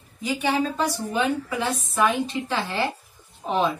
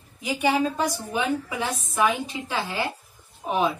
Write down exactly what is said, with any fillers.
ये क्या है मेरे पास वन प्लस साइन थीटा है और